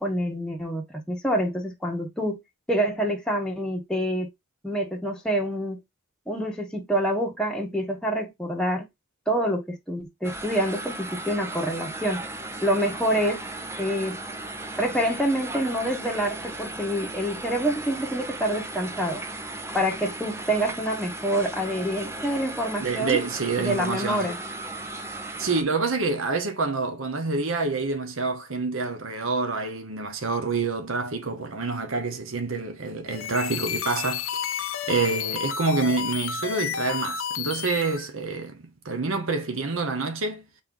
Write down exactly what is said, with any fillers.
con el neurotransmisor. Entonces, cuando tú llegas al examen y te metes, no sé, un, un dulcecito a la boca, empiezas a recordar todo lo que estuviste estudiando porque hiciste una correlación. Lo mejor es, eh, preferentemente, no desvelarse porque el, el cerebro siempre tiene que estar descansado para que tú tengas una mejor adherencia de la información de, de, sí, de, de la, la memoria. Sí, lo que pasa es que a veces cuando, cuando es de día y hay demasiada gente alrededor, hay demasiado ruido, tráfico, por lo menos acá que se siente el, el, el tráfico que pasa, eh, es como que me, me suelo distraer más. Entonces eh, termino prefiriendo la noche